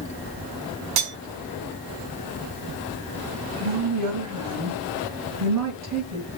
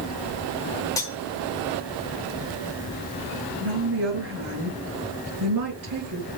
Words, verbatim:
And on the other hand, they might take it